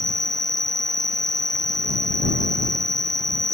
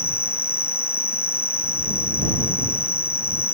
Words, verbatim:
(no speech)